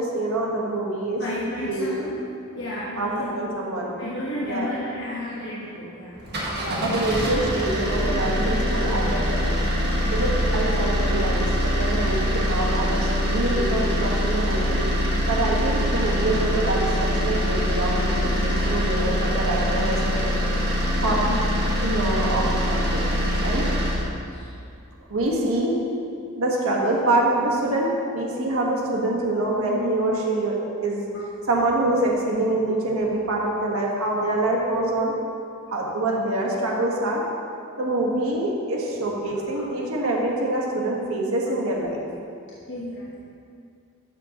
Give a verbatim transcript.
You know, the movies, Five Nights at the yeah. How to Train Someone. I don't remember, Yeah. but I have read the book. Yeah. I have a relationship with the book, and I used to, I have, you know, I thought to be honest, when I read it now, I was really not talking to it. But I think the movie is very nice, and it's very good now, and it's so good, that I understand how, you know, of and we see the struggle part of the student. We see how the student, you know, when he or she is someone who is excelling in each and every part of their life, how their life goes on, how what their struggles are. The movie is showcasing each and everything a student faces in their life. Exactly.